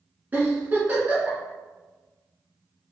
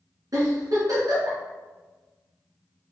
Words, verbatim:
(no speech)